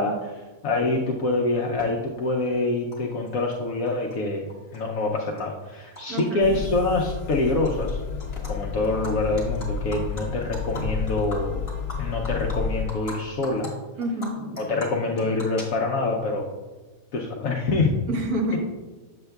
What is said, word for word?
Ahí tú puedes viajar, ahí tú puedes irte con toda la seguridad de que no, no va a pasar nada. Sí que hay zonas peligrosas, como en todos los lugares del mundo, que no te recomiendo, no te recomiendo ir sola, uh-huh. no te recomiendo ir para nada, pero tú sabes.